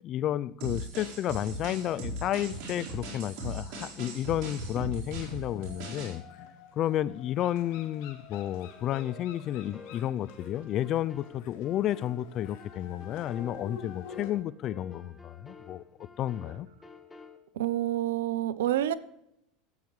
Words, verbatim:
이런 그 스트레스가 많이 쌓인다 쌓일 때 그렇게 말씀 하 이 이런 불안이 생기신다고 그랬는데 그러면 이런 뭐 불안이 생기시는 이 이런 것들이요? 예전부터도 오래전부터 이렇게 된 건가요? 아니면 언제 뭐 최근부터 이런 건가요? 뭐 어떤가요? 어 원래